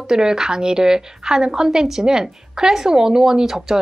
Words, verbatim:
것들을 강의를 하는 컨텐츠는 클래스 백일이 적절해요.